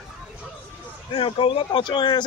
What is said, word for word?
Damn, Cole, I thought your ass